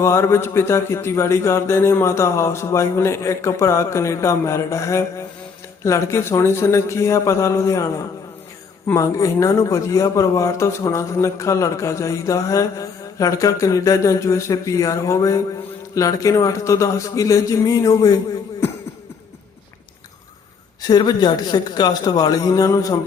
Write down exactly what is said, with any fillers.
ਪਰਿਵਾਰ ਵਿੱਚ ਪਿਤਾ ਖੇਤੀਬਾੜੀ ਕਰਦੇ ਨੇ, ਮਾਤਾ ਹਾਊਸ ਵਾਈਫ ਨੇ, ਇੱਕ ਭਰਾ ਕੈਨੇਡਾ ਮੈਰਿਡ ਹੈ। ਲੜਕੀ ਸੋਹਣੀ ਸੁਨੱਖੀ ਹੈ, ਪਤਾ ਲੁਧਿਆਣਾ। ਮੰਗ ਇਹਨਾਂ ਨੂੰ ਵਧੀਆ ਪਰਿਵਾਰ ਤੋਂ ਸੋਹਣਾ ਸੁਨੱਖਾ ਲੜਕਾ ਚਾਹੀਦਾ ਹੈ। ਲੜਕਾ ਕੈਨੇਡਾ ਜਾਂ U S A P R ਹੋਵੇ। ਲੜਕੇ ਨੂੰ ਅੱਠ ਤੋਂ ਦਸ ਕਿੱਲੇ ਜ਼ਮੀਨ ਹੋਵੇ। ਸਿਰਫ ਜੱਟ ਸਿੱਖ ਕਾਸਟ ਵਾਲੇ ਹੀ ਇਹਨਾਂ ਨੂੰ